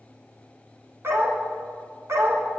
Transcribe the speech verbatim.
(no speech)